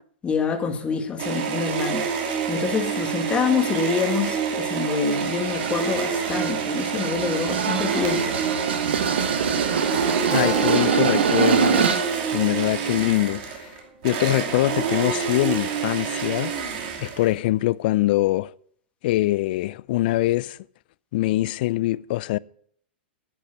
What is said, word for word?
llevaba con su hija, o sea, mi prima hermana. Entonces nos sentábamos y leíamos esa novela. Yo me acuerdo bastante, esa novela duró bastante tiempo. Ay, qué bonito recuerdo, en verdad, qué lindo. Y otro recuerdo que tengo así de la infancia es, por ejemplo, cuando eh, una vez me hice el, vi- o sea,